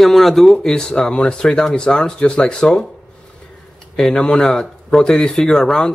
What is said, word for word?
I'm gonna do is uh, I'm gonna straighten down his arms just like so, and I'm gonna rotate this figure around